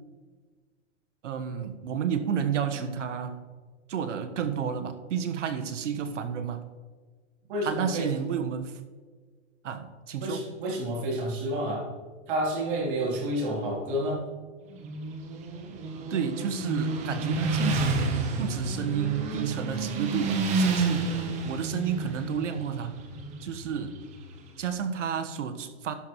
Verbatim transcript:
嗯，我们也不能要求他做的更多了吧？毕竟他也只是一个凡人嘛。他那些年为我们服啊，请为什说。为什么非常失望啊？他是因为没有出一首好歌吗？对，就是感觉他渐渐不止声音低沉了几个度吧，甚至我的声音可能都亮过他，就是加上他所发